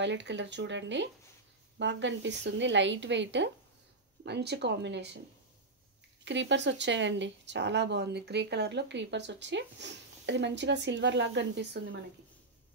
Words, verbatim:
Violet colour చూడండి బాగా కనిపిస్తుంది, లైట్ వెయిట్, మంచి కాంబినేషన్. క్రీపర్స్ వచ్చాయండి, చాలా బాగుంది. గ్రే కలర్లో క్రీపర్స్ వచ్చి అది మంచిగా సిల్వర్ లాగా కనిపిస్తుంది మనకి.